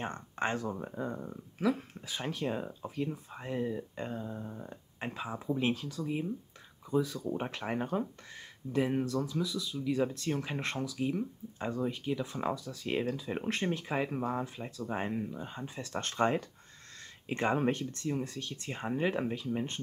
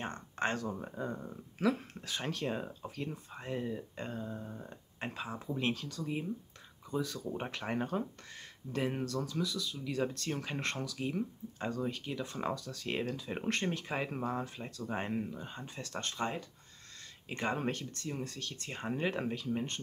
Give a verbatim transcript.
Ja, also, äh, ne, es scheint hier auf jeden Fall äh, ein paar Problemchen zu geben, größere oder kleinere, denn sonst müsstest du dieser Beziehung keine Chance geben. Also ich gehe davon aus, dass hier eventuell Unstimmigkeiten waren, vielleicht sogar ein äh, handfester Streit. Egal, um welche Beziehung es sich jetzt hier handelt, an welchen Menschen